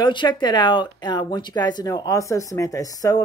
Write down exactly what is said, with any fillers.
Go check that out. I uh, want you guys to know also Samantha is so